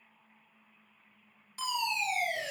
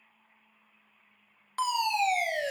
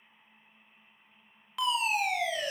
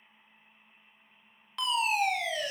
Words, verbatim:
(no speech)